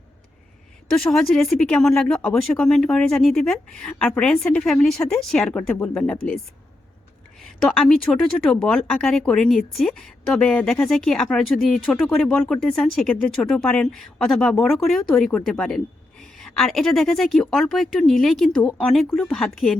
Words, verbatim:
তো সহজ রেসিপি কেমন লাগলো অবশ্যই কমেন্ট করে জানিয়ে দিবেন, আর ফ্রেন্ডস অ্যান্ড ফ্যামিলির সাথে শেয়ার করতে ভুলবেন না প্লিজ। তো আমি ছোট ছোট বল আকারে করে নিচ্ছি, তবে দেখা যায় কি আপনারা যদি ছোট করে বল করতে চান সেক্ষেত্রে ছোট পারেন অথবা বড় করেও তৈরি করতে পারেন। আর এটা দেখা যায় কি অল্প একটু নিলেই কিন্তু অনেকগুলো ভাত খেয়ে